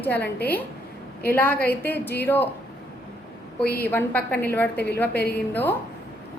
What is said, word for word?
చేయాలంటే ఎలాగైతే జీరో పోయి వన్ పక్క నిలబడితే విలువ పెరిగిందో